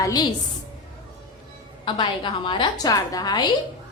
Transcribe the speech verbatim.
चालीस। अब आएगा हमारा चार दहाई